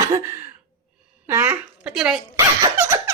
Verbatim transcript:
Hả? Bắt kia đây.